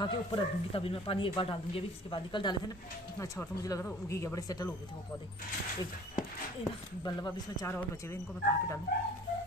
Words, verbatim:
के ऊपर रख दूंगी, तभी मैं पानी एक बार डाल दूंगी। अभी इसके बाद निकल डाले थे ना, इतना अच्छा तो मुझे लगा था उगी गया, बड़े सेटल हो गए थे वो पौधे। एक मतलब अभी इसमें चार और बचे हुए, इनको मैं कहाँ पे डालूँ।